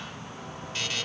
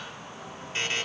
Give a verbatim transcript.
(no speech)